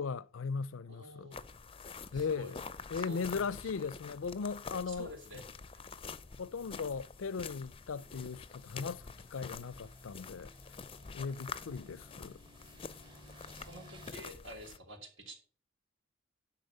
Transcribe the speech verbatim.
はありますあります。おー、えすごい。ー、えー珍しいですね。僕もあのそうですね。ほとんどペルーに行ったっていう人と話す機会がなかったんで、えーびっくりです。その時、あれですか、マチュピチュ